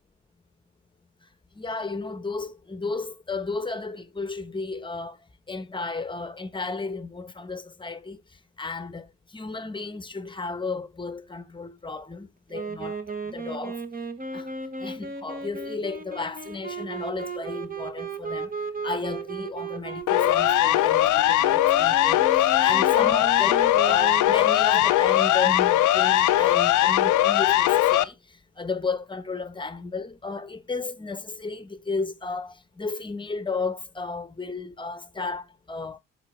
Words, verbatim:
Yeah, you know, those those uh, those other people should be uh, entire uh, entirely removed from the society, and human beings should have a birth control problem, like not the dogs. And obviously, like the vaccination and all, it's very important for them. I agree on the medical science, like they need to get vaccinated. And some, like uh, many of the time when when uh, neutering is necessary, uh, the birth control of the animal, uh, it is necessary because uh, the female dogs uh, will uh, start uh,